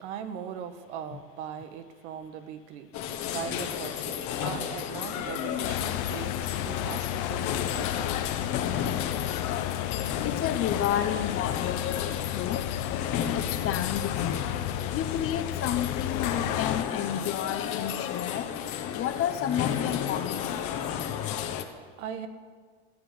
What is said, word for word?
I'm more of a buy it from the bakery kind of person. I cannot tolerate It's a rewarding habit, though. It's tangible. You create something you can enjoy and share. What are some of your hobbies? I